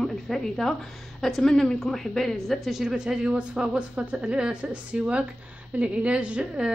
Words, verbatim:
الفائده. اتمنى منكم احبائي الاعزاء تجربه هذه الوصفه، وصفه السواك لعلاج